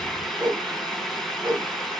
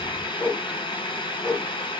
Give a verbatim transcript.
(no speech)